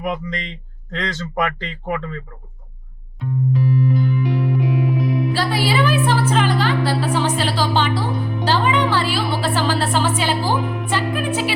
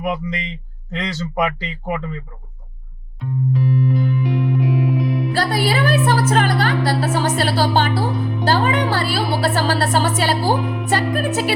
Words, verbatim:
పోతుంది తెలుగుదేశం పార్టీ కూటమి ప్రభుత్వం. గత ఇరవై సంవత్సరాలుగా దంత సమస్యలతో పాటు దవడ మరియు ముఖ సంబంధ సమస్యలకు చక్కని చికిత్స